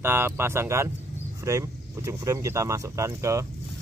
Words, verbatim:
Kita pasangkan frame, ujung frame kita masukkan ke